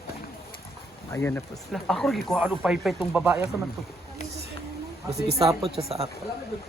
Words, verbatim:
Ayan na po sila. Ako rin ko ano paypay tong babae sa man to. Kasi gisapot siya sa ako.